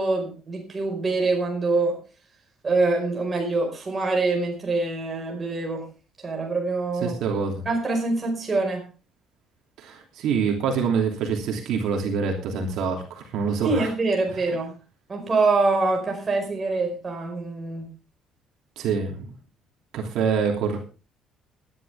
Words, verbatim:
di più bere quando, ehm, o meglio, fumare mentre bevevo. Cioè, era proprio Stessa cosa. un'altra sensazione. Sì, quasi come se facesse schifo la sigaretta senza alcol, non lo so. Sì, è vero, è vero. Un po' caffè e sigaretta. mm. Sì, caffè cor-